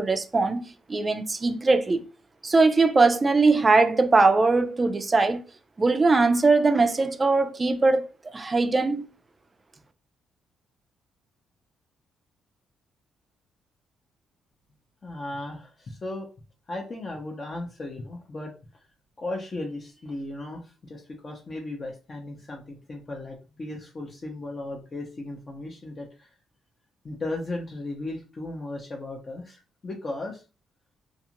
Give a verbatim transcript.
respond even secretly. So, if you personally had the power to decide, would you answer the message or keep it hidden? Uh, so I think I would answer, you know, but cautiously, you know, just because maybe by standing something simple like peaceful symbol or basic information that doesn't reveal too much about us, because